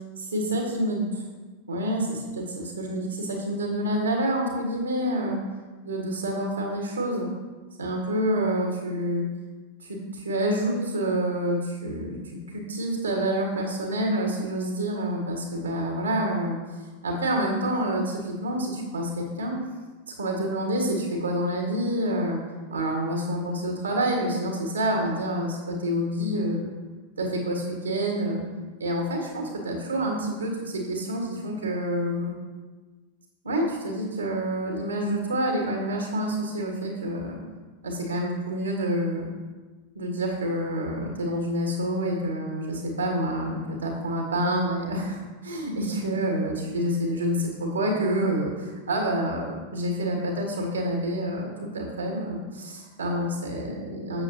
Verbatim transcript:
C'est ça qui me ouais, c'est c'est peut-être c'est parce que je me dis que c'est ça qui me donne de «la valeur» entre guillemets, heu, de de savoir faire des choses. C'est un peu, heu, tu tu tu ajoutes, heu, tu tu cultives ta valeur personnelle, si j'ose dire, heu, parce que, bah, voilà, heu, après en même temps, heu, typiquement si tu croises quelqu'un, ce qu'on va te demander c'est: «Tu fais quoi dans la vie?» heu, alors on va souvent penser au travail, mais sinon c'est ça, on va dire, heu: «C'est quoi tes hobbies, heu, tu as fait quoi ce week-end?» heu et en fait, je pense que tu as toujours un petit peu toutes ces questions qui font que, mmh ouais, tu te dis que l'image de toi, elle est quand même vachement associée au fait que, bah, c'est quand même beaucoup mieux de de dire que tu es dans une asso et que, je sais pas moi, que tu apprends à peindre et et que, heu, tu fais je je ne sais trop quoi que, heu: «Ah bah, j'ai fait la patate sur le canapé, heu, toute l'après-m», heu, enfin bon, c'est il y a un